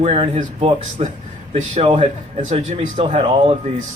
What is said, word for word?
Where in his books the, the show had, and so Jimmy still had all of these